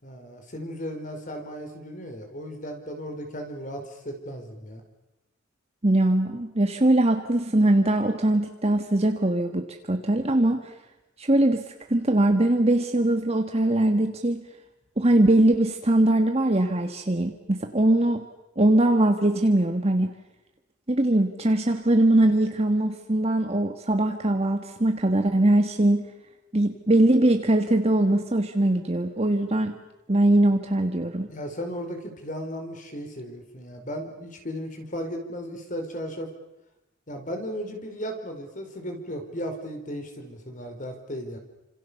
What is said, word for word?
Ha, senin üzerinden sermayesi dönüyor ya. O yüzden ben orada kendimi rahat hissetmezdim ya. Ya, ya şöyle haklısın hani daha otantik, daha sıcak oluyor butik otel ama şöyle bir sıkıntı var. Ben o beş yıldızlı otellerdeki o hani belli bir standardı var ya her şeyin. Mesela onu ondan vazgeçemiyorum. Hani ne bileyim çarşaflarımın hani yıkanmasından o sabah kahvaltısına kadar hani her şeyin bir, belli bir kalitede olması hoşuma gidiyor. O yüzden ben yine otel diyorum. Ya sen oradaki planlanmış şeyi seviyorsun ya. Ben hiç benim için fark etmez ister çarşaf. Ya benden önce bir yatmadıysa sıkıntı yok. Bir haftayı değiştirmesinler dert değil ya.